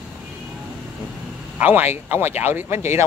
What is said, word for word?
Ở ngoài ở ngoài chợ đi, mấy anh chị đâu